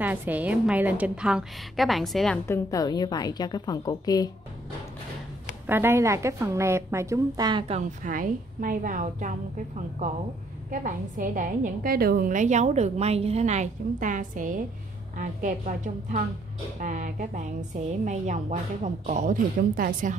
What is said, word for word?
ta sẽ may lên trên thân. Các bạn sẽ làm tương tự như vậy cho cái phần cổ kia. Và đây là cái phần nẹp mà chúng ta cần phải may vào trong cái phần cổ. Các bạn sẽ để những cái đường lấy dấu đường may như thế này, chúng ta sẽ à, kẹp vào trong thân và các bạn sẽ may vòng qua cái vòng cổ thì chúng ta sẽ